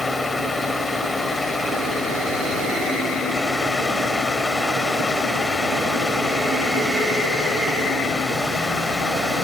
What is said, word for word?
(no speech)